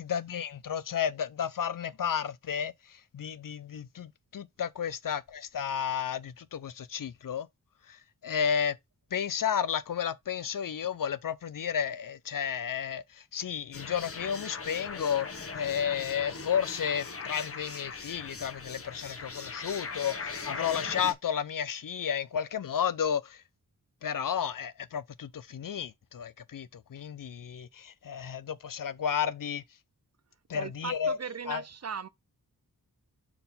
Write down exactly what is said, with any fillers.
da dentro, cioè da, da farne parte di, di- di tu- tutta questa, questa, di tutto questo ciclo, eh, pensarla come la penso io vuole proprio dire, eh, cioè, sì, il giorno che io mi spengo, eh, forse tramite i miei figli, tramite le persone che ho conosciuto, avrò lasciato la mia scia in qualche modo, però è, è proprio tutto finito, hai capito? Quindi eh, dopo se la guardi Cioè per il fatto dire... che ah, rinasciamo